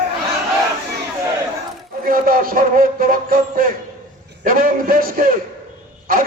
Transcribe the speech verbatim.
সর্বোচ্চ রক্ষার্থে এবং দেশকে